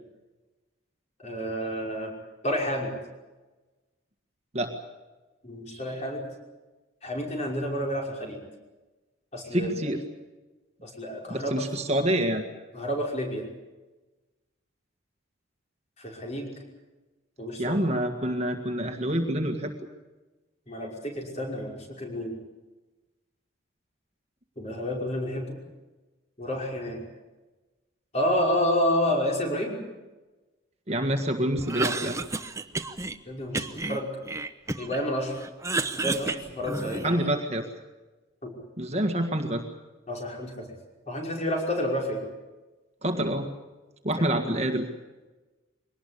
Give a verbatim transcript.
آه... طارق حامد. لا. مش طارق حامد. حميد هنا عندنا بره بيلعب في الخليج. اصل في كتير اصل بس مش في السعوديه يعني. كهربا في ليبيا في الخليج. يا عم كنا كنا اهلاويه كلنا بنحبه. ما انا بفتكر استنى مش فاكر مين. كنا اهلاويه كلنا بنحبه وراح يعني اه اه اه ياسر ابراهيم. يا عم ياسر ابراهيم لسه بيلعب يبقى ايمن اشرف. حمدي فتحي يا اسطى. ازاي مش عارف حمدي فتحي؟ اه صح حمدي فتحي. هو حمدي فتحي بيلعب في قطر ولا بيلعب فين؟ قطر اه. واحمد عبد القادر.